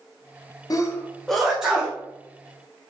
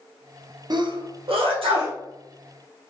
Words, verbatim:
(no speech)